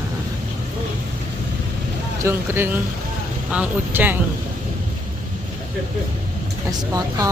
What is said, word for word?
Jungkring Mang Uceng, es motor.